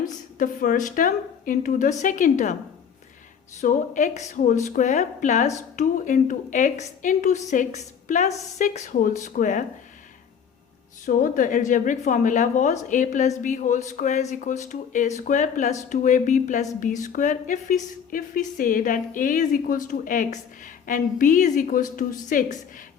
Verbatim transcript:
the first term into the second term. So x whole square plus two into x into six plus six whole square. So the algebraic formula was a plus b whole square is equals to a square plus two a b plus b square. If we, if we say that a is equals to x and b is equals to six,